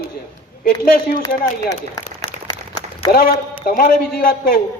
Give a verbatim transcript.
એટલે શિવસેના અહીંયા છે. બરાબર. તમારે બીજી વાત કહું,